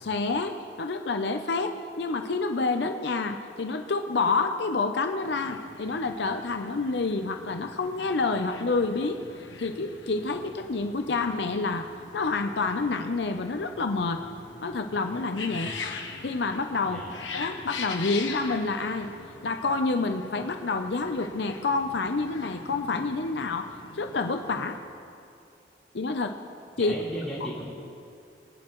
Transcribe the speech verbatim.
sẽ, nó rất là lễ phép, nhưng mà khi nó về đến nhà thì nó trút bỏ cái bộ cánh nó ra thì nó lại trở thành nó lì, hoặc là nó không nghe lời, hoặc lười biếng. Thì chị thấy cái trách nhiệm của cha mẹ là nó hoàn toàn nó nặng nề và nó rất là mệt. Nó thật lòng nó là như vậy. Khi mà bắt đầu bắt đầu hiện ra mình là ai, là coi như mình phải bắt đầu giáo dục nè, con phải như thế này, con phải như thế nào, rất là vất vả. Chị nói thật, chị